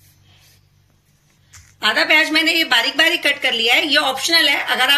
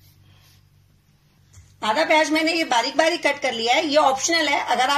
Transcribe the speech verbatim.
आधा प्याज मैंने ये बारीक बारीक कट कर लिया है, ये ऑप्शनल है। अगर आप